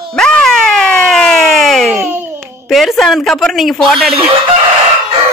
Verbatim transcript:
பெருசானதுக்கு அப்புறம் நீங்க போட்டோ எடுக்க